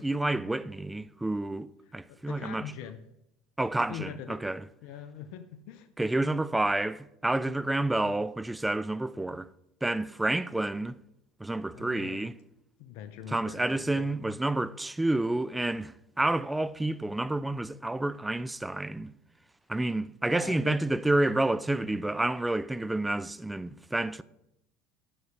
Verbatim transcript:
Eli Whitney, who I feel like I'm not sure. Gin. Oh, Cotton Gin. Okay. Yeah. Okay, here's number five. Alexander Graham Bell, which you said was number four. Ben Franklin was number three. Benjamin Thomas Edison was number two. And out of all people, number one was Albert Einstein. I mean, I guess he invented the theory of relativity, but I don't really think of him as an inventor.